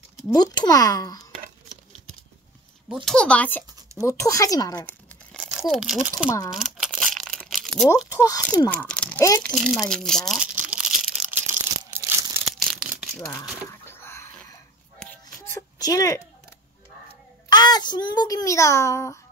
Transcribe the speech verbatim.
모토마. 모토 마시, 모토 하지 말아요. 토, 모토마. 모토 하지 마. 의 줄임말입니다. 와. 습질. 아, 중복입니다.